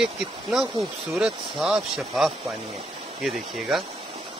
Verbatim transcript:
ये कितना खूबसूरत साफ शफाफ पानी है, ये देखिएगा।